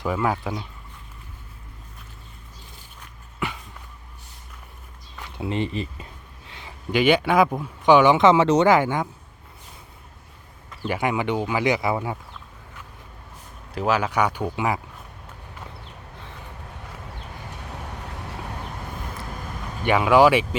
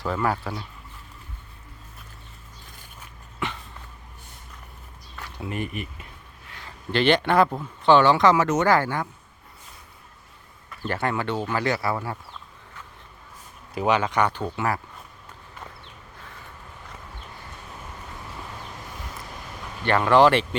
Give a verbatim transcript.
สวยมากตอนนี้ตอนนี้อีกเยอะแยะนะครับผมก็ลองเข้ามาดูได้นะครับอยากให้มาดูมาเลือกเอานะครับถือว่าราคาถูกมากอย่างล้อเด็ก